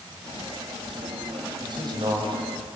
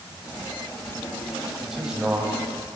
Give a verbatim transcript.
No.